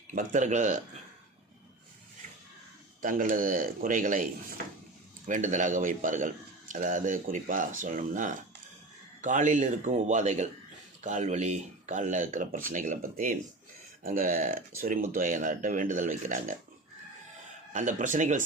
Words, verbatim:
பக்தர்கள் தங்களது குறைகளை வேண்டுதலாக வைப்பார்கள். அதாவது குறிப்பாக சொல்லணும்னா காலில் இருக்கும் உபாதைகள், கால் வலி, காலில் இருக்கிற பிரச்சனைகளை பற்றி அங்கே சொரிமுத்து ஐயனார்கிட்ட வேண்டுதல் வைக்கிறாங்க. அந்த பிரச்சனைகள்